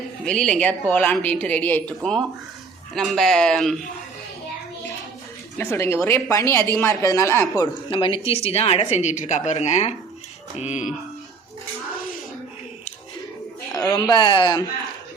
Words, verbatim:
வெளியில் எங்கேயாவது போகலாம் அப்படின்ட்டு ரெடி ஆகிட்ருக்கோம். நம்ம என்ன சொல்கிறீங்க, ஒரே பனி அதிகமாக இருக்கிறதுனால போடு நம்ம நித்திஸ்ரீ தான் அடை செஞ்சுக்கிட்டு இருக்கா பாருங்கள். ரொம்ப